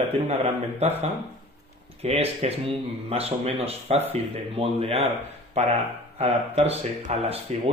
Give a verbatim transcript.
Tiene una gran ventaja, que es que es más o menos fácil de moldear para adaptarse a las figuras